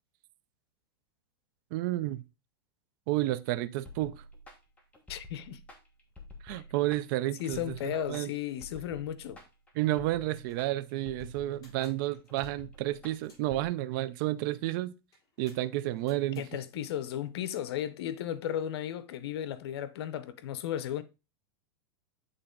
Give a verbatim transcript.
Mm. Uy, los perritos Pug. Pobres Sí, perritos. son eso no feos, pueden- sí, y sufren mucho. Y no pueden respirar, sí. Eso van dos, bajan tres pisos. No, bajan normal, suben tres pisos y están que se Que mueren. tres pisos, un piso. O sea, yo, yo tengo el perro de un amigo que vive en la primera planta porque no sube el segundo.